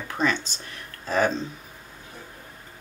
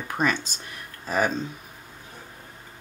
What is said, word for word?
prints. Um,